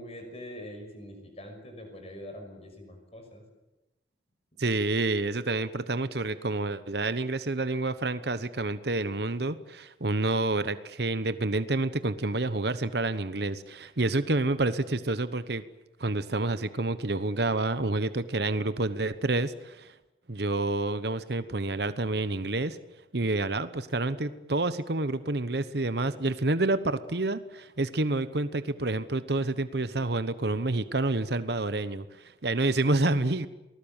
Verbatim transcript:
juguete eh, insignificante te podría ayudar a muchísimas cosas. Sí, eso también importa mucho porque como ya el inglés es la lengua franca básicamente del mundo, uno verá que independientemente con quién vaya a jugar, siempre habla en inglés. Y eso que a mí me parece chistoso porque cuando estamos así como que yo jugaba un jueguito que era en grupos de tres, yo digamos que me ponía a hablar también en inglés y hablaba pues claramente todo así como el grupo en inglés y demás. Y al final de la partida es que me doy cuenta que por ejemplo todo ese tiempo yo estaba jugando con un mexicano y un salvadoreño. Y ahí nos hicimos amigos.